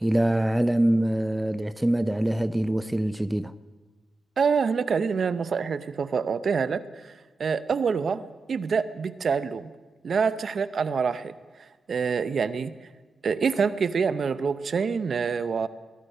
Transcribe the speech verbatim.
إلى عالم آه، الاعتماد على هذه الوسيلة الجديدة؟ آه هناك العديد من النصائح التي سوف أعطيها لك. آه أولها ابدأ بالتعلم، لا تحرق المراحل. آه يعني آه افهم كيف يعمل البلوك تشين، آه